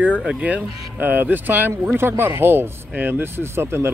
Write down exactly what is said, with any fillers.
Here again, uh, this time we're going to talk about hulls, and this is something that